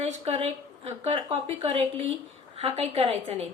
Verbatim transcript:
Correct कर copy correctly हा काही करायचा नाही.